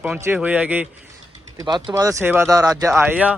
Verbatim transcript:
ਪਹੁੰਚੇ ਹੋਏ ਹੈਗੇ ਤੇ ਵੱਧ ਤੋਂ ਵੱਧ ਸੇਵਾਦਾਰ ਅੱਜ ਆਏ ਆ